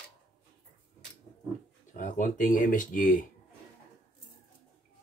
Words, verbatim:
Sa konting M S G.